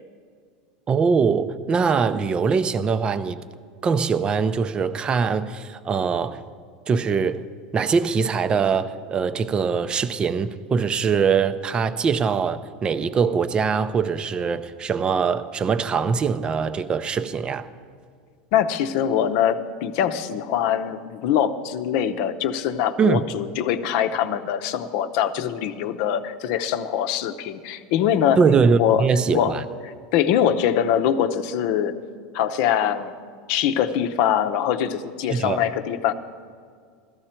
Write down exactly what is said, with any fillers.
哦，那旅游类型的话，你更喜欢就是看呃，就是哪些题材的呃这个视频，或者是他介绍哪一个国家或者是什么什么场景的这个视频呀？那其实我呢比较喜欢 vlog 之类的，就是那博嗯，主就会拍他们的生活照，就是旅游的这些生活视频。因为呢，对对对，我也我喜欢。我对，因为我觉得呢，如果只是好像去一个地方，然后就只是介绍那是的，个地方，